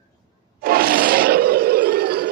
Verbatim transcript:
(no speech)